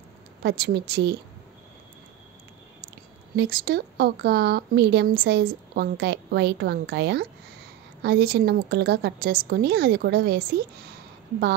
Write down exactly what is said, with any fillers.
పచ్చిమిర్చి, నెక్స్ట్ ఒక medium size వంకాయ, వైట్ వంకాయ, అది చిన్న ముక్కలుగా కట్ చేసుకుని అది కూడా వేసి బాగా